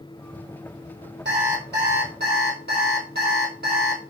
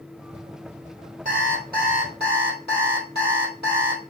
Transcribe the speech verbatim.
(no speech)